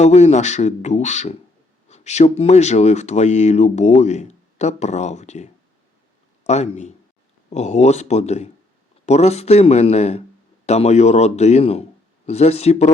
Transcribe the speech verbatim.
благослови наші душі, щоб ми жили в Твоїй любові та правді. Амінь. Господи, прости мене та мою родину за всі